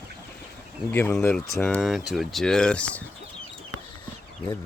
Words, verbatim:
Give them a little time to adjust.